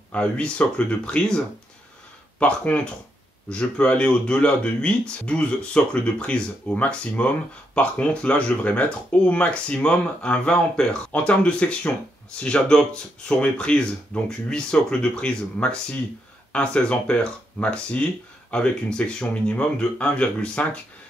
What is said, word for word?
à huit socles de prise. Par contre, je peux aller au-delà de huit, douze socles de prise au maximum. Par contre, là, je devrais mettre au maximum un vingt ampères. En termes de section, si j'adopte sur mes prises, donc huit socles de prise maxi, un seize ampères maxi, avec une section minimum de un virgule cinq